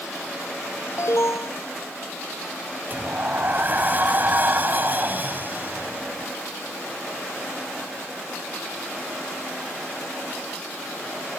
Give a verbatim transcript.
(no speech)